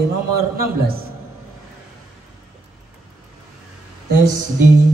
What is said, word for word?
Nomor enam belas. Tes di